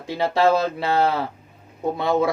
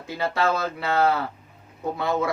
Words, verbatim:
tinatawag na o mga oras